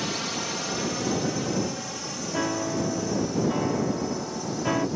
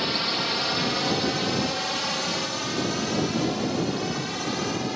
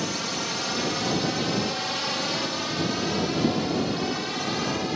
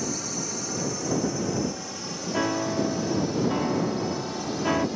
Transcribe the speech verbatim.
(no speech)